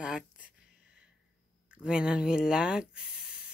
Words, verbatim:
Gwen and relax.